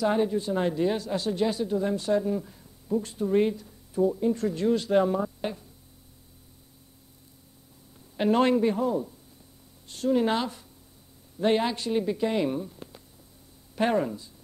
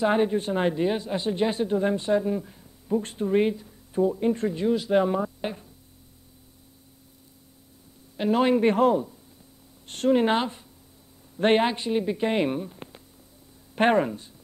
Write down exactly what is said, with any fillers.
attitudes and ideas. I suggested to them certain books to read to introduce their mind life. And knowing, behold, soon enough, they actually became parents